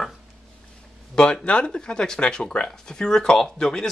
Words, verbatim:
but not in the context of an actual graph. If you recall, domain is